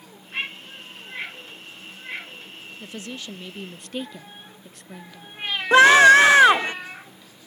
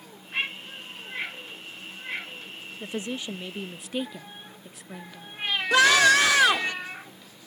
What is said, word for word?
The physician may be mistaken, exclaimed Dot.